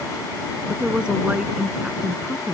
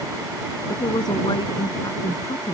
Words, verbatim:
But there was a light in Captain Puffin.